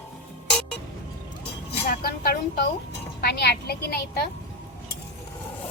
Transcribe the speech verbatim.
झाकण काढून पाहू पाणी आटलं की नाही तर.